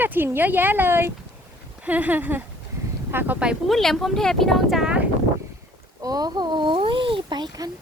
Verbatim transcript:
กฐินเยอะแยะเลยพาเขาไปพูดแหลมพรหมเทพพี่น้องจ้าโอ้โหไปกัน